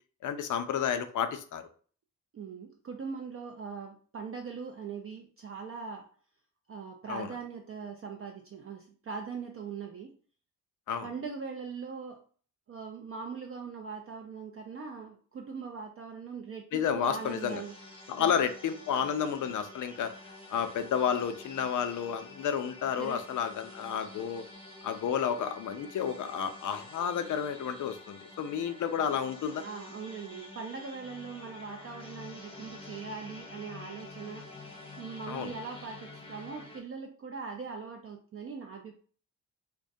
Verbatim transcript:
ఎలాంటి సాంప్రదాయాలు పాటిస్తారు? హ్మ్. కుటుంబంలో ఆహ్, పండగలు అనేవి చాలా ఆహ్, అవునండి. ప్రాధాన్యత సంపాదించిన ఆహ్, స్ ప్రాధాన్యత ఉన్నవి. అవును. పండుగ వేళల్లో ఆహ్, మామూలుగా ఉన్న వాతావరణం కన్నా కుటుంబ వాతావరణం నిజం. రెట్టింపు వాస్తవం నిజంగా. ఆనందాన్ని చాలా రెట్టింపు ఆనందం ఉంటుంది. అసలింక ఆహ్, పెద్దవాళ్ళు, చిన్నవాళ్ళు అందరూ ఉంటారు. రె అసలు ఆ గన్ ఆ గో ఆ గోల ఒక మంచి ఒక ఆ ఆహ్లాదకరమైనటువంటి వస్తుంది. సో, మీ ఇంట్లో కూడా అలా ఉంటుందా? ఆ! అవునండి. పండగ వేళల్లో మన వాతావరణాన్ని రెట్టింపు చేయాలి అనే ఆలోచన మనం అవును. ఎలా పాటిస్తామో పిల్లలకి కూడా అదే అలవాటవుతుందని నా అభిప్రాయం.